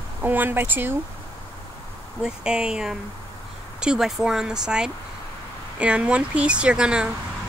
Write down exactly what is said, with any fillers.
a one by two with a um, two by four on the side. And on one piece, you're gonna